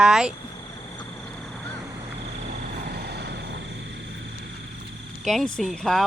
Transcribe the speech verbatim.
ซ้ายแก๊งสีขาว